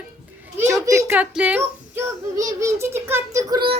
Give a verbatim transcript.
Çok dikkatli. Çok çok birinci dikkatli kurun.